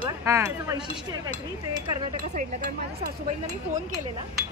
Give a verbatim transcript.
त्याचं वैशिष्ट्य आहे काहीतरी ते कर्नाटका साईडला. कारण माझ्या सासूबाईंना मी फोन केलेला